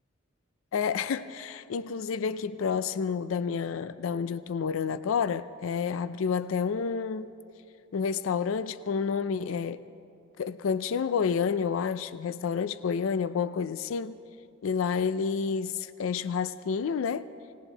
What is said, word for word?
É, inclusive aqui próximo da minha, da onde eu tô morando agora, é, abriu até um, um restaurante com o nome é, C- Cantinho Goiânia, eu acho, restaurante Goiânia, alguma coisa assim. E lá eles é churrasquinho, né?